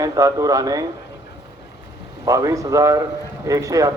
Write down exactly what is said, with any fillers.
तातूर आने बावीस हजार एकशे